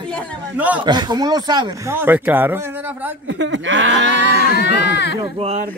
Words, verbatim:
No, ¿cómo lo sabes? No, pues claro. Puede ser a Franklin. Yo guardo.